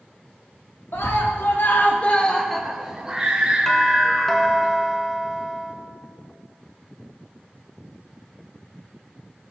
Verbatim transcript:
(no speech)